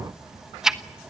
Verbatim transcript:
(no speech)